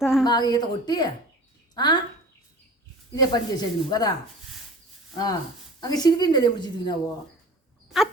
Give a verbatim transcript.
బాగా ఈత కొట్టి ఇదే పని చేసేది నువ్వు కదా. అంక చిదికిండేది ఎప్పుడు చిదికినావు?